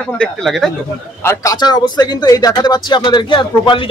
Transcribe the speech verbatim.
এরকম দেখতে লাগে, তাই তো? আর কাঁচার অবস্থায় কিন্তু এই দেখাতে পাচ্ছি আপনাদেরকে, আর প্রপারলি